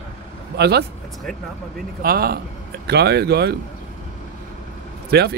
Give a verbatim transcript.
Also was? Als Rentner hat man weniger. Ah, geil, geil. Sehr